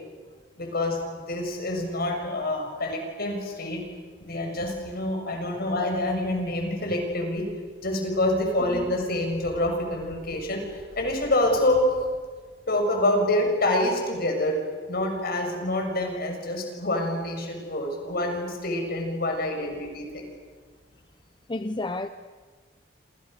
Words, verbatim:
because this is not a collective state. They are just, you know, I don't know why they are even named collectively, just because they fall in the same geographical location. And we should also talk about their ties together, not as not them as just one nation was, one state and one identity thing. Exact.